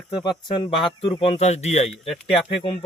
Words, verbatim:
দেখতে পাচ্ছেন বাহাত্তর পঞ্চাশ ডিআই, এটা ট্যাফে কোম্পানি।